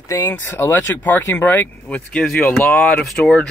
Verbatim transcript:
Things, electric parking brake, which gives you a lot of storage.